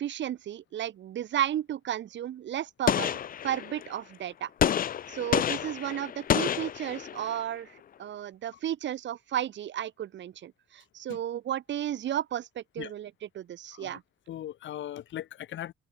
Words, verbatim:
efficiency, like designed to consume less power per bit of data. So this is one of the key features, or uh, the features of five G I could mention. So what is your perspective Yeah. related to this? Yeah. So, uh, like I can add